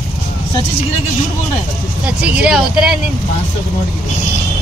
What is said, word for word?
सच्ची गिरे के झूठ बोल रहे हैं? सच्ची गिरे उतरे नहीं। पाँच सौ नोट गिरे।